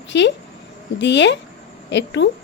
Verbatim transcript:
দিচ্ছি, দিয়ে একটু